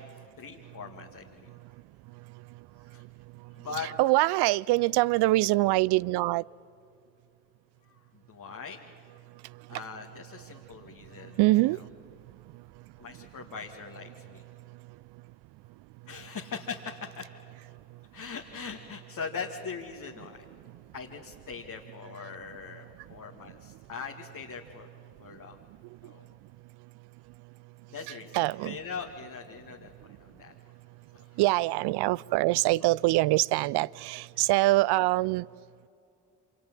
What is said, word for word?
three or months, I think. But Why? Can you tell me the reason why you did not? why? Uh, just a simple reason. You Mm-hmm. know, my supervisor likes me, so that's the reason why I didn't stay there for four months. I didn't stay there for for long. That's the reason. Do Um, you know? You know? Do you know that point of that? yeah, yeah, yeah, of course. I totally understand that. So, um,